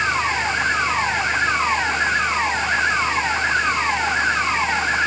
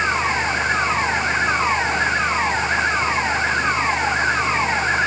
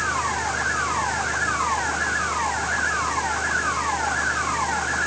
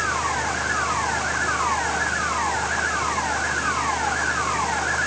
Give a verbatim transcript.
(no speech)